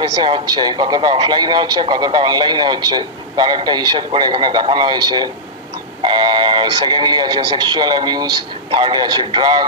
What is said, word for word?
ফেসে হচ্ছে, কতটা অফলাইনে হচ্ছে, কতটা অনলাইনে হচ্ছে, তার একটা হিসেব করে এখানে দেখানো হয়েছে। সেকেন্ডলি আছে সেক্সুয়াল অ্যাবিউজ, থার্ডে আছে ড্রাগ,